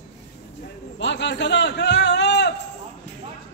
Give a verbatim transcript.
Bak arkada arkada.